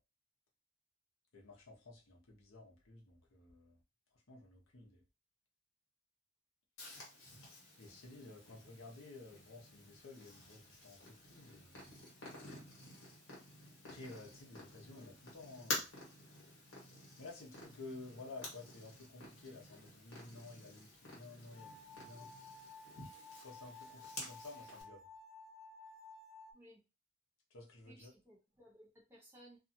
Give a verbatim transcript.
Parce que les marchés en France, il est un peu bizarre en plus, donc euh, franchement, j'en ai aucune idée. Et Céline, quand je regardais, euh, bon, c'est une des seules, il y a une grosse différence de prix. Après, euh, tu sais, des occasions, il y en a tout le temps. Hein. Mais là, c'est le truc que, voilà, quoi, c'est un peu compliqué, là. C'est un peu oui, non, il a le truc bien, non, il a le truc bien. Quand c'est un peu compliqué comme ça, moi, ça me gave. Oui. Tu vois ce que je veux dire? C'est avec d'autres personnes.